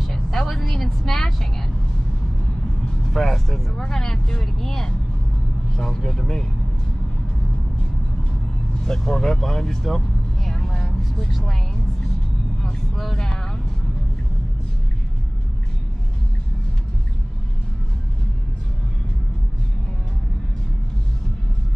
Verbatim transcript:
it. That wasn't even smashing it. It's fast, isn't it? So we're going to have to do it again. Sounds good to me. Is that Corvette behind you still? Yeah, I'm going to switch lanes. I'm going to slow down.